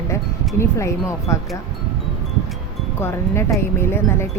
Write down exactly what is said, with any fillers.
ഇനി ഫ്ലെയിം ഓഫാക്കുക. കുറഞ്ഞ ടൈമിൽ നല്ല